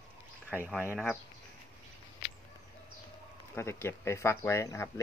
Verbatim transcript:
ไข่หอยนะครับก็จะเก็บไปฟักไว้นะครับ